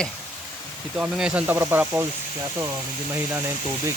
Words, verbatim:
Dito kami ngayon Santa Barbara Falls. Kaya to, medyo mahina na yung tubig.